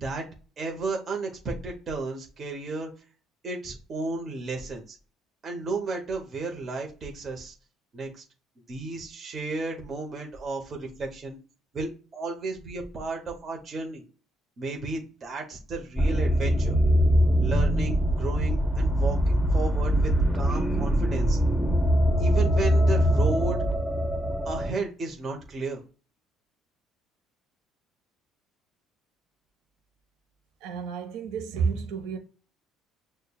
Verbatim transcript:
That ever unexpected turns carry its own lessons, and no matter where life takes us next, these shared moment of reflection will always be a part of our journey. Maybe that's the real adventure, learning, growing, and walking forward with calm confidence, even when the road ahead is not clear. And I think this seems to be